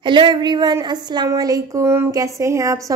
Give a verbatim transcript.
Hello everyone, अस्सलाम वालेकुम। कैसे हैं आप सब